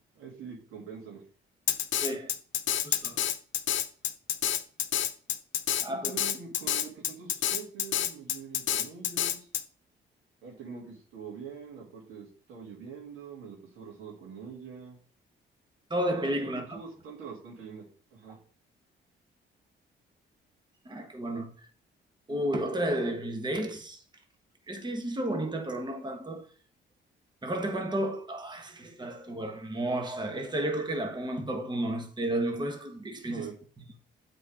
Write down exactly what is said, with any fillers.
Ahí sí, compénsame. ¿Qué? Justo. Ah, pues con lo que presentó sus jefes, nos bien con ellos. Aparte como que estuvo bien, aparte estaba lloviendo, me la pasé abrazado con ella. Todo de película, ¿no? Estuvo bastante, bastante linda. Ajá. Ah, qué bueno. Uy, otra de mis dates. Es que sí estuvo bonita, pero no tanto. Mejor te cuento. Oh, es que esta estuvo hermosa. Esta yo creo que la pongo en top uno de las mejores experiencias.